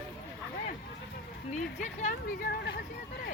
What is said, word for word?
নিজে খেলাম নিজের ওটা হাসি করে